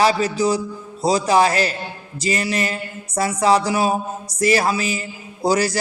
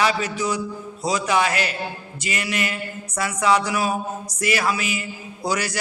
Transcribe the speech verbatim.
विद्युत होता है, जिन संसाधनों से हमें ऊर्जा